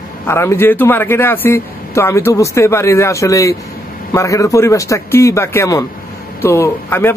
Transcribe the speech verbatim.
আর আমি যেহেতু মার্কেটে আছি তো আমি তো বুঝতেই পারি যে আসলে মার্কেটের পরিবেশটা কি বা কেমন। তো আমি